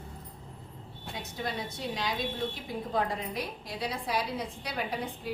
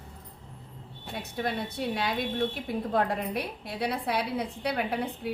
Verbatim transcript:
Next one వచ్చి navy బ్లూకి pink border అండి. ఏదైనా శారీ నచ్చితే వెంటనే స్క్రీన్